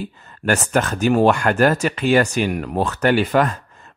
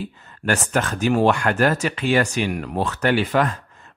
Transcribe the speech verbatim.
نستخدم وحدات قياس مختلفة